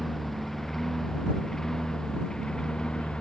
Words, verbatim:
(no speech)